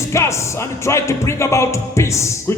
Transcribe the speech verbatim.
discuss and try to bring about peace.